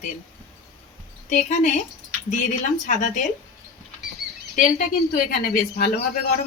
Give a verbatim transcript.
তেল। তো এখানে দিয়ে দিলাম সাদা তেল। তেলটা কিন্তু এখানে বেশ ভালোভাবে গরম